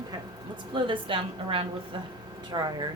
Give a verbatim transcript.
Okay, let's blow this down around with the dryer.